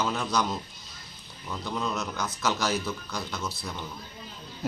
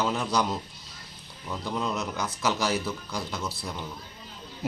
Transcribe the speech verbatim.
মানে যাবো তখন আজকালকা এই কাজটা করছে আমার মনে